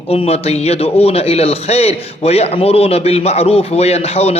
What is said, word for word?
उम्मतन यदऊना इलल खैर व यअमुरूना बिल मअरूफ व यनहौना